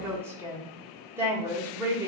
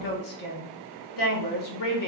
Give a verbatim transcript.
goat's skin, danglers, raving